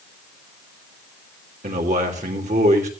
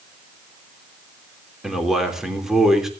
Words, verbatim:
in a laughing voice,